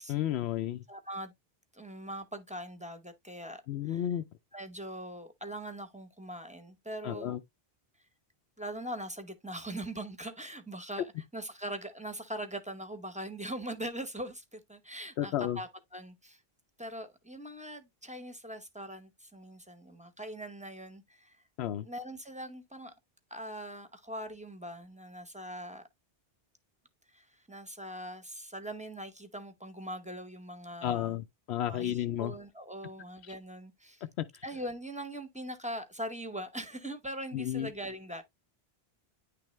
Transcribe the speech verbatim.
Hmm, okey. Sa mga hmm, mga pagkaing dagat kaya Hmm. medyo alangan akong kumain. Pero Oo. lalo na nasa gitna ako ng bangka baka nasa karaga nasa karagatan ako baka hindi ako madala sa ospital, Totoo. nakakatakot lang. Pero yung mga Chinese restaurants minsan yung mga kainan na yun, Oo. meron silang parang, ah, aquarium ba na nasa nasa salamin nakikita mo pang gumagalaw yung mga Oo, mga mga kakainin mo. hipon, oo, mga gano'n. Ayun, yun lang yung pinakasariwa pero hindi sila Hmm. galing dagat.